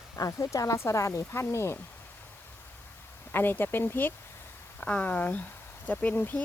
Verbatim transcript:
อ่าคือจังลาซาด้านี่พันนี่อันนี้จะเป็นพริกอ่าจะเป็นพริก